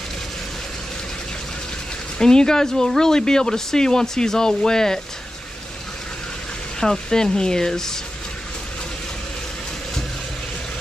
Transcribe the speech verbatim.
And you guys will really be able to see once he's all wet how thin he is.